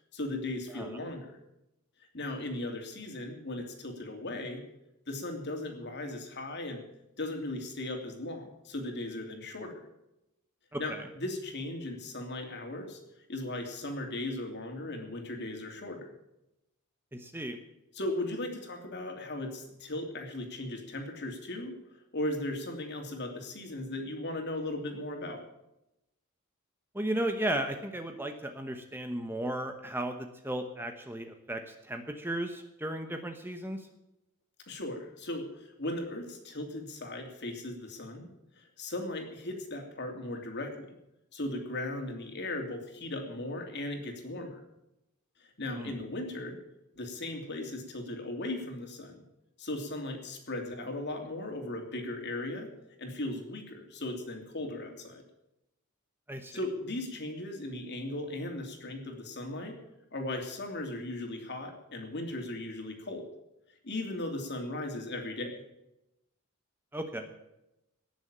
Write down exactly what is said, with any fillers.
so the days feel Uh-huh. longer. Now, in the other season, when it's tilted away, the sun doesn't rise as high and doesn't really stay up as long, so the days are then shorter. Now, Okay. this change in sunlight hours is why summer days are longer and winter days are shorter. I see. So, would you like to talk about how its tilt actually changes temperatures too? Or is there something else about the seasons that you want to know a little bit more about? Well, you know, yeah, I think I would like to understand more how the tilt actually affects temperatures during different seasons. Sure. So, when the Earth's tilted side faces the sun, sunlight hits that part more directly. So, the ground and the air both heat up more and it gets warmer. Now, in Hmm. the winter, the same place is tilted away from the sun. So, sunlight spreads out a lot more over a bigger area and feels weaker. So, it's then colder outside. I see. So, these changes in the angle and the strength of the sunlight are why summers are usually hot and winters are usually cold, even though the sun rises every day. Okay.